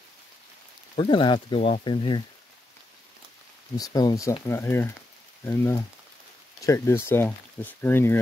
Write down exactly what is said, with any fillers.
we're gonna have to go off in here. I'm smelling something out here, and uh, check this uh, this greenery.